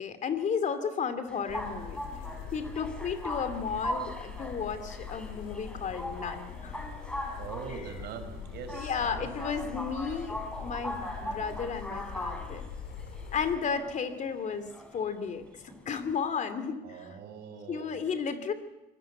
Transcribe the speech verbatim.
Okay, and he's also fond of horror movies. He took me to a mall to watch a movie called Nun. Oh, the nun. Yes. Yeah, it was me, my brother, and my father. And the theater was four D X. Come on. He, wa- Oh. he literally